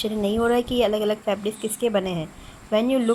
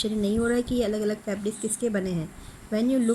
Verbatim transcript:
नहीं हो रहा है कि अलग अलग फैब्रिक्स किसके बने हैं। When you look